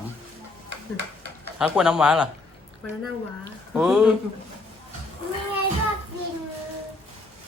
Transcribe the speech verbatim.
ถ้ากล้วยน้ำว้าล่ะบานาน่าว้าเออ